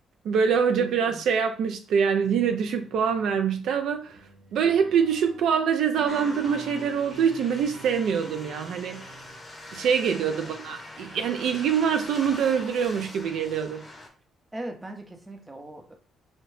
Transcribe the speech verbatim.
Böyle hoca biraz şey yapmıştı yani yine düşük puan vermişti ama böyle hep bir düşük puanla cezalandırma şeyleri olduğu için ben hiç sevmiyordum ya. Hani şey geliyordu bana. Yani ilgin varsa onu da öldürüyormuş gibi geliyordu. Evet, bence kesinlikle o